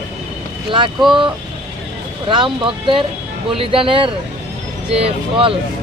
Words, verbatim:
লাখো রাম ভক্তের বলিদানের যে ফল